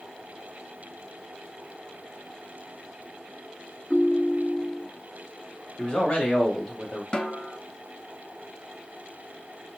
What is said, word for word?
He was already old with a